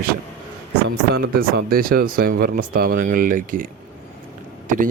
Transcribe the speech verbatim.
സംസ്ഥാനത്തെ തദ്ദേശ സ്വയംഭരണ സ്ഥാപനങ്ങളിലേക്ക്